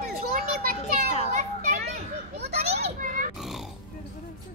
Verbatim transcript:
छोटी बच्चा है।